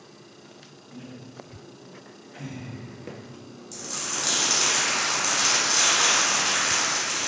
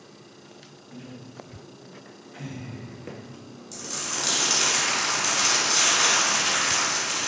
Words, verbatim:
(no speech)